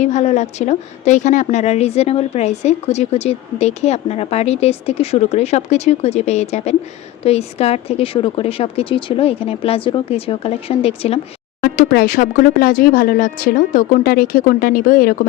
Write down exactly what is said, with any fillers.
ভালো লাগছিল। তো এখানে আপনারা রিজনেবল প্রাইসে খুঁজে খুঁজে দেখে আপনারা পার্টি ড্রেস থেকে শুরু করে সব কিছুই খুঁজে পেয়ে যাবেন। তো স্কার্ট থেকে শুরু করে সব কিছুই ছিল। এখানে প্লাজোরও কিছু কালেকশন দেখছিলাম। আমার তো প্রায় সবগুলো প্লাজোই ভালো লাগছিল, তো কোনটা রেখে কোনটা নিব এরকম